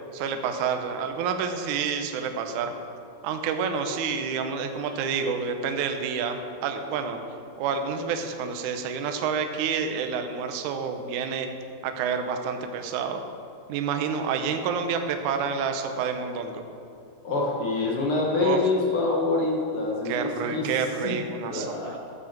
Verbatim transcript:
Suele pasar, algunas veces sí suele pasar. Aunque bueno, sí, digamos, es como te digo, depende del día. Al- bueno, o algunas veces cuando se desayuna suave aquí, el almuerzo viene a caer bastante pesado. Me imagino, allí en Colombia preparan la sopa de mondongo. Oh, y es una de Uf, mis favoritas, es qué, ri- qué rico una sopa. exquisita.